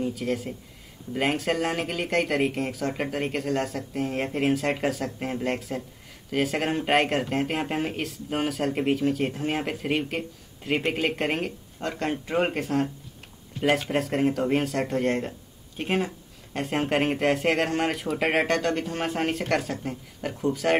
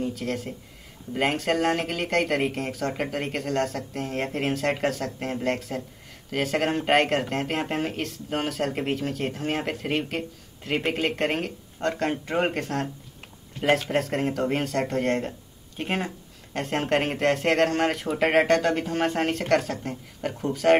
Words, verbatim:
नीचे जैसे blank cell लाने के लिए कई तरीके हैं, एक शॉर्टकट तरीके से ला सकते हैं या फिर इंसर्ट कर सकते हैं ब्लैक सेल। तो जैसे अगर हम ट्राई करते हैं तो यहाँ पे हमें इस दोनों सेल के बीच में चाहिए, तो हम यहाँ पे थ्री के थ्री पे क्लिक करेंगे और कंट्रोल के साथ प्लस प्रेस करेंगे तो भी इंसर्ट हो जाएगा, ठीक है ना। ऐसे हम करेंगे। तो ऐसे अगर हमारा छोटा डाटा तो अभी तो हम आसानी से कर सकते हैं, पर खूब सारा